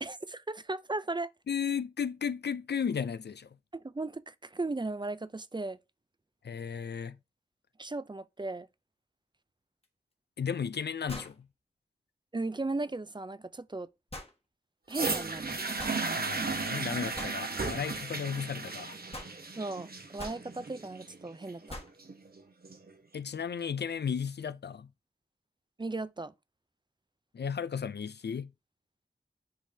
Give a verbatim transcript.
そうそうそう、それ。くーくっくっくっくみたいなやつでしょ。なんかほんとクッククみたいな笑い方して、へ来ちゃおうと思って、え。でもイケメンなんでしょ？うん、イケメンだけどさ、なんかちょっと変じゃん、なんか。え、ダメだったが、笑い方で落とされたか。そう、笑い方っていうかなんかちょっと変だった。え、ちなみにイケメン右利きだった？右だった。え、はるかさん右利き？